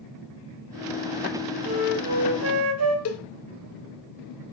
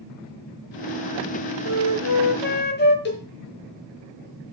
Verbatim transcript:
(no speech)